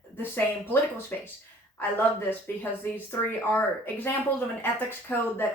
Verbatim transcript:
the same political space. I love this because these three are examples of an ethics code that